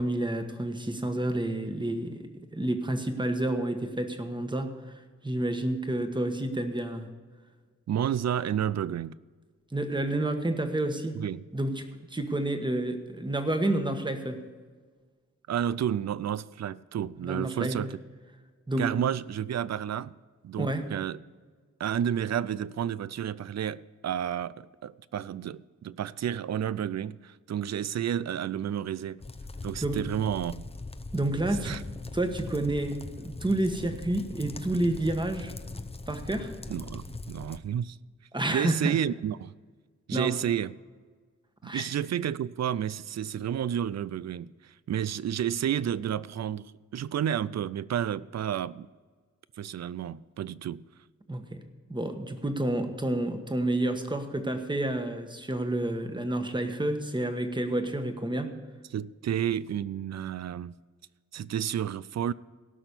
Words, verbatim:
trois mille six cents heures, les, les, les principales heures ont été faites sur Monza. J'imagine que toi aussi, t'aimes bien. Monza et Nürburgring. Le, le, le Nürburgring, t'as fait aussi? Oui. Donc, tu, tu connais le Nürburgring ou Nordschleife? Ah non, tout, Nordschleife, tout, le, le full circuit. Donc, car moi, je, je vis à Berlin, donc ouais. euh, un de mes rêves est de prendre une voiture et parler à, de, de partir au Nürburgring. Donc, j'ai essayé à, à le mémoriser. Donc, c'était vraiment... Donc là, toi, tu connais tous les circuits et tous les virages par cœur? Non, non, non. J'ai essayé, non. J'ai essayé. J'ai fait quelques fois, mais c'est c'est vraiment dur le Nürburgring. Mais j'ai essayé de, de l'apprendre. Je connais un peu, mais pas, pas professionnellement, pas du tout. Ok. Bon, du coup, ton, ton, ton meilleur score que tu as fait euh, sur le, la Nordschleife, c'est avec quelle voiture et combien? C'était une, euh, c'était sur Ford